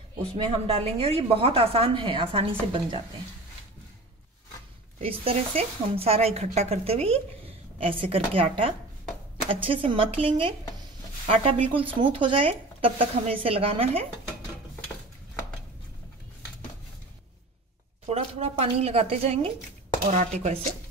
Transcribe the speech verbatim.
उसमें हम डालेंगे और ये बहुत आसान है, आसानी से बन जाते हैं। तो इस तरह से हम सारा इकट्ठा करते हुए ऐसे करके आटा अच्छे से मथ लेंगे। आटा बिल्कुल स्मूथ हो जाए तब तक हमें इसे लगाना है। थोड़ा थोड़ा पानी लगाते जाएंगे और आटे को ऐसे